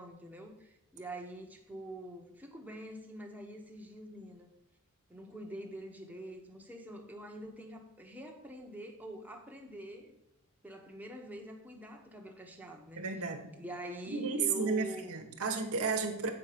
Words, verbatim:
entendeu? E aí, tipo, fico bem assim, mas aí esses dias, menina, eu não cuidei dele direito. Não sei se eu, eu ainda tenho que reaprender ou aprender pela primeira vez a cuidar do cabelo cacheado, É né? verdade. E aí Ensina, minha eu filha. A gente, a gente